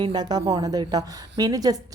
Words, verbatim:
ഉണ്ടാക്കാൻ പോണത് കേട്ടോ. മീൻ ജസ്റ്റ്